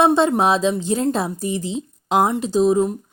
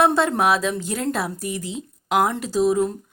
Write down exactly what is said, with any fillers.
November மாதம் இரண்டாம் தேதி ஆண்டுதோறும்